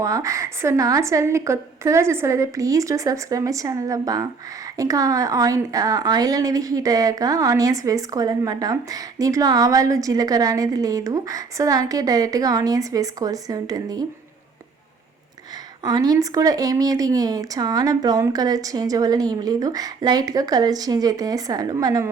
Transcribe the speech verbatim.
So నా ఛానల్ని కొత్తగా చూసారైతే please do subscribe my channel అబ్బా. ఇంకా ఆయిల్ ఆయిల్ అనేది హీట్ అయ్యాక ఆనియన్స్ వేసుకోవాలన్నమాట. దీంట్లో ఆవాలు జీలకర్ర అనేది లేదు, సో దానికి డైరెక్ట్గా ఆనియన్స్ వేసుకోవాల్సి ఉంటుంది. ఆనియన్స్ కూడా ఏమీ అది చాలా బ్రౌన్ కలర్ చేంజ్ అవ్వాలని ఏమి లేదు, లైట్గా కలర్ చేంజ్ అయితేనే చాలు. మనం